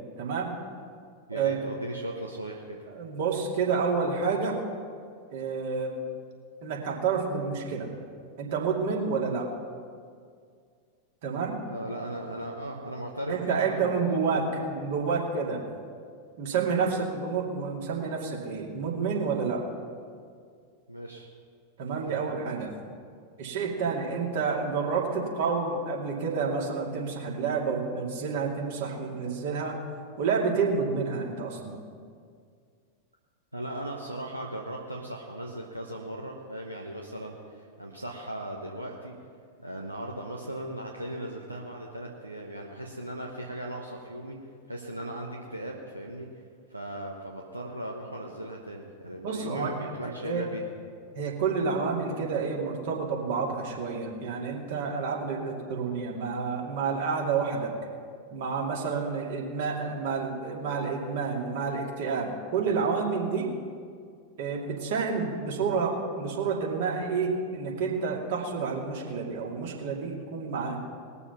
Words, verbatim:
تمام. يعني انت قلت لي شويه نصايح كده. بص كده، اول حاجه آه، انك تعترف بالمشكله، انت مدمن ولا لا؟ تمام. لا انا انا اه انا معترف انت ان انت انا. من جواك من جواك كده مسمي نفسك بم- مسمي نفسك ايه، مدمن ولا لا؟ ماشي. تمام، دي اول حاجه. الشيء الثاني، انت جربت تقاوم قبل كده، مثلا تمسح اللعبه وتنزلها، تمسح وتنزلها، ولعبه تدمن منها انت اصلا؟ لا انا الصراحه جربت امسح وانزل كذا مره، فاهم يعني مثلا امسحها دلوقتي، آه، النهارده مثلا هتلاقيني نزلتها بعد تلات ايام، يعني بحس ان انا في حاجه ناقصه في يومي، بحس ان انا عندي اكتئاب فاهمني. ف... فبضطر اروح انزلها تاني، يعني بص، هو اليوم ما يدخلش الا هي بيها. هي كل العوامل كده ايه مرتبطة ببعضها شوية. يعني انت الالعاب الالكترونية مع مع القعدة وحدك، مع مثلا الادمان، مع ال- مع الادمان، مع الاكتئاب، كل العوامل دي آه، بتساهم بصورة بصورة ما ايه انك انت تحصل على المشكلة دي، او المشكلة دي تكون معاك.